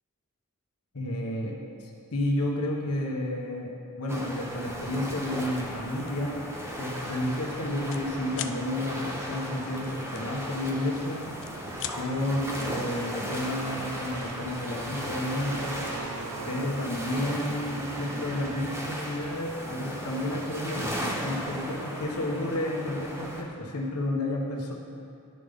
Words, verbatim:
Eh, sí, yo creo que, bueno, respecto a la experiencia con industria eh, religiosa, yo creo que sí, también he pasado sentido de pertenencia a la iglesia. Por eh, temas como relaciones económicas, pero también dentro de las mismas comunidades eh, también he tenido que eso ocurre en cualquier contexto, siempre donde hayan perso-